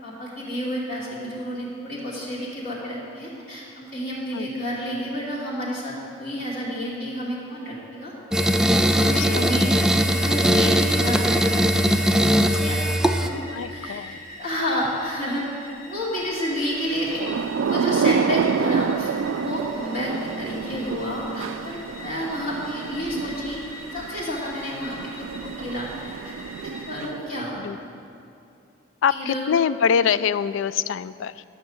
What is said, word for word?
पापा के दिए हुए पैसे की जो उन्होंने थोड़ी बहुत सेविंग के तौर पे रखी है, हम कहीं अपने हाँ लिए जी। घर लेंगे, वरना हमारे साथ कोई ऐसा नहीं है कि हमें कौन रखेगा। तो हमें अभी खुद से घर लेना चाहिए। सबसे अच्छा ओह तो माय गॉड! हाँ, वो मेरी ज़िंदगी के लिए वो जो सेटरेट हुआ ना, वो बेहतर तरीके हुआ। बट मैं वहाँ पे ये सोची, सबसे ज़्यादा मैंने वहाँ पे खुद को अकेला पाया कि करूँ क्या? जी। आप कितना कितने बड़े रहे होंगे उस टाइम पर?